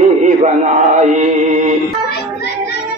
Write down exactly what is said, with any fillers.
बनाई।